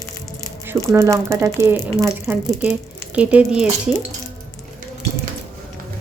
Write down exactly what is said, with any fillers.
শুকনো লঙ্কাটাকে মাঝখান থেকে কেটে দিয়েছি।